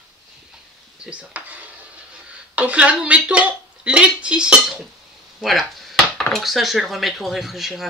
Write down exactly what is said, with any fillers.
C'est ça. Donc là, nous mettons les petits citrons. Voilà. Donc ça, je vais le remettre au réfrigérateur.